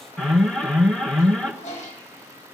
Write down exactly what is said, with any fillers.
(no speech)